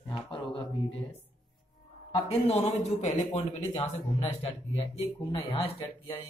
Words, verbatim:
यहाँ पर होगा बी डैश। अब इन दोनों में जो पहले पॉइंट मिले जहां से घूमना स्टार्ट किया, एक घूमना यहाँ स्टार्ट किया,